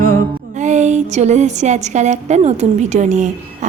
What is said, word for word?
চলে এসেছি আজকাল একটা নতুন ভিডিও নিয়ে।